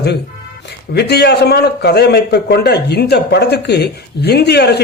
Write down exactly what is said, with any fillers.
வித்தியாசமான கதையமைப்பை கொண்ட இந்த படத்துக்கு இந்திய அரசு